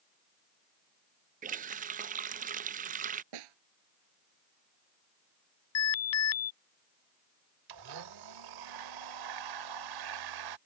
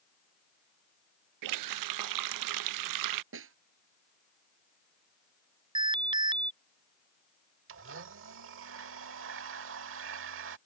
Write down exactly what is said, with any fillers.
(no speech)